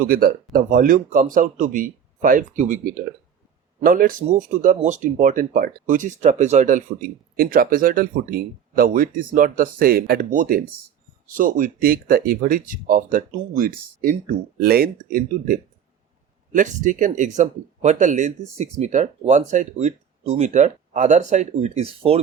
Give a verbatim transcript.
together, the volume comes out to be five cubic meter. Now let's move to the most important part, which is trapezoidal footing. In trapezoidal footing, the width is not the same at both ends. So we take the average of the two widths into length into depth. Let's take an example where the length is six meter, one side width two meter, other side width is four